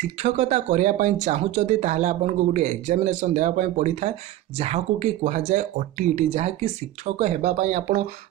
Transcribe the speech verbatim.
शिक्षकता करने चाहूँगी ताहले आपको गोटे एग्जामिनेशन देवाई पड़ी था जहाँ कि कहुए ओटीईटी जहाँकि शिक्षक होगापाई आप